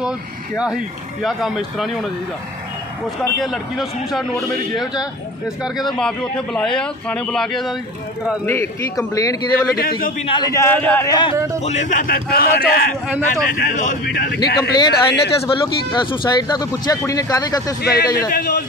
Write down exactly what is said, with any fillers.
तो क्या ही यह काम इस तरह नहीं होना चाहिए। उस करके लड़की ने सूसाइड नोट मेरी जेब च है, इस करके तो माँ प्यो उत्थे बुलाए आ, थाने बुला के नहीं की कंप्लेंट किहदे वल्लों दित्ती नहीं कंप्लेंट एन एच एस वल्लों की सुसाइड का कोई पूछा कुड़ी ने काहदे करते सुसाइड है?